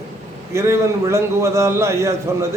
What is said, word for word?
இறைவன் விளங்குவதால் ஐயா சொன்னது